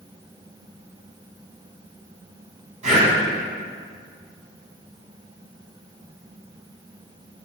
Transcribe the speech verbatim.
(no speech)